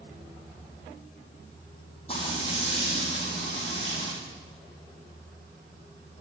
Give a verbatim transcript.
(no speech)